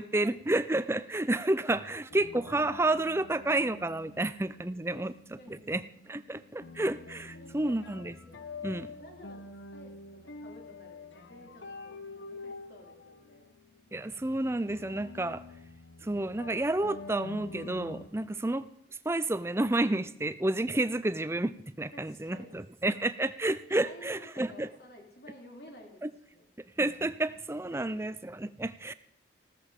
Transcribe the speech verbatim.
てるなんか結構ハードルが高いのかなみたいな感じで思っちゃっててそうなんです。うん。いや、そうなんですよ。なんか、そう、なんかやろうとは思うけど、なんかそのスパイスを目の前にして、おじけづく自分みたいな感じになっちゃって。いやそうなんですよね。